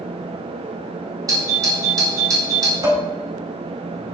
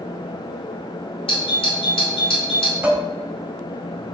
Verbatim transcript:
(no speech)